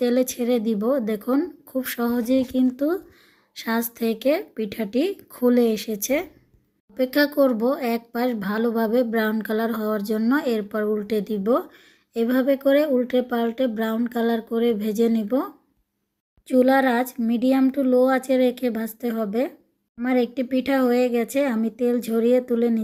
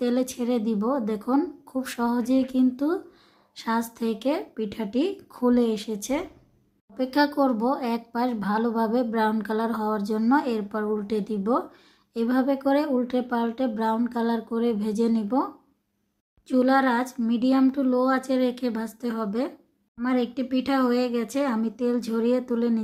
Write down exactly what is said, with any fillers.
তেলে ছেড়ে দিব। দেখুন খুব সহজেই কিন্তু সাজ থেকে পিঠাটি খুলে এসেছে। অপেক্ষা করব এক পাশ ভালোভাবে ব্রাউন কালার হওয়ার জন্য, এরপর উল্টে দিব। এভাবে করে উল্টে পাল্টে ব্রাউন কালার করে ভেজে নিব। চুলার আঁচ মিডিয়াম টু লো আঁচে রেখে ভাজতে হবে। আমার একটি পিঠা হয়ে গেছে, আমি তেল ঝরিয়ে তুলে নিচ্ছি।